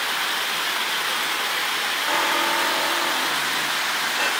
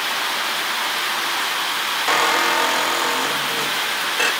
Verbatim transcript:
(no speech)